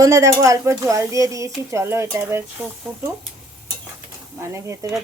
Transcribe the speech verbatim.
বন্ধুরা দেখো অল্প জল দিয়ে দিয়েছি, চলো এটা এবার একটু ফুটুক, মানে ভেতরে